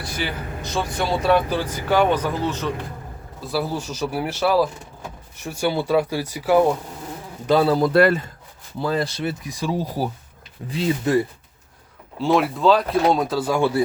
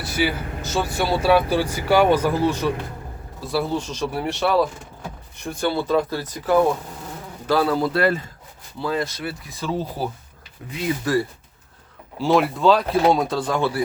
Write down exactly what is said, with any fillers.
Що в цьому тракторі цікаво, заглушу, заглушу, щоб не мішало. Що в цьому тракторі цікаво, дана модель має швидкість руху від нуль цілих дві кілометри за годину